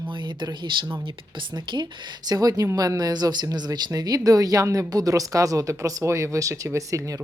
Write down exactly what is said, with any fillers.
Мої дорогі шановні підписники, сьогодні в мене зовсім незвичне відео. Я не буду розказувати про свої вишиті весільні